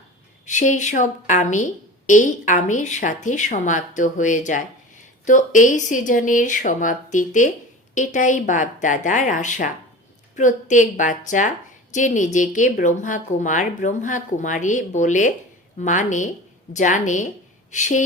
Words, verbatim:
সেই সব আমি এই আমির সাথে সমাপ্ত হয়ে যায়। তো এই সিজনের সমাপ্তিতে এটাই বাপদাদার আশা। প্রত্যেক বাচ্চা যে নিজেকে ব্রহ্মা কুমার ব্রহ্মা কুমারী বলে মানে জানে, সেই